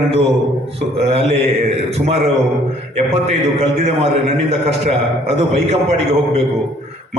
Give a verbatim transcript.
ಒಂದು ಅಲ್ಲಿ ಸುಮಾರು ಎಪ್ಪತ್ತೈದು ಕಳೆದಿದೆ ಮಾತ್ರ ನನ್ನಿಂದ ಕಷ್ಟ. ಅದು ಬೈಕಂಪಾಡಿಗೆ ಹೋಗಬೇಕು.